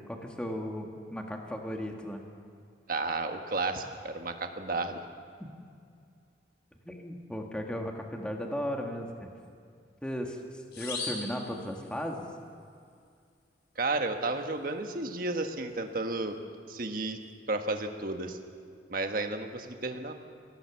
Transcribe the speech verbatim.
Qual que é o seu macaco favorito lá? Ah, o clássico, cara, o macaco dardo. Pô, pior que o macaco dardo é da hora mesmo, cara. Você você chegou a terminar todas as fases? Cara, eu tava jogando esses dias assim, tentando seguir pra fazer todas, mas ainda não consegui terminar.